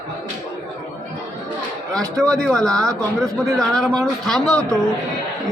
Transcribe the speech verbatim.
राष्ट्रवादीवाला काँग्रेसमध्ये जाणारा माणूस थांबवतो.